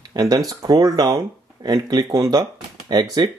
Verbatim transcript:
and then scroll down and click on the exit.